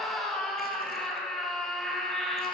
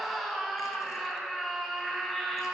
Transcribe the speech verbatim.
(no speech)